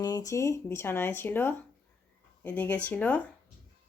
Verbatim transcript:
নিয়েছি, বিছানায় ছিল, এদিকে ছিল